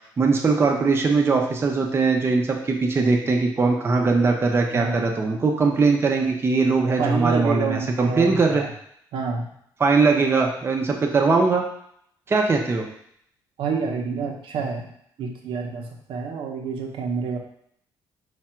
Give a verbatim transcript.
Municipal corporation में जो officers होते हैं, जो इन सब के पीछे देखते हैं कि कौन कहाँ गंदा कर रहा है, क्या कर रहा है, तो उनको कंप्लेन करेंगे कि ये लोग हैं जो फाइन हमारे मोहल्ले लगेगा। में ऐसे कंप्लेन कर रहे हैं। हाँ, हाँ। फाइन लगेगा, इन सब पे करवाऊंगा। क्या कहते हो? फाइन लगेगी ना, अच्छा है। ये किया जा सकता है, और ये जो कैमरे